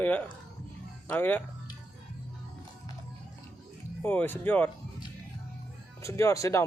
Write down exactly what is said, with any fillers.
เอาอีกแล้วโอ้ยสุดยอดสุดยอดเสือดำ